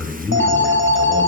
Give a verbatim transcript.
usually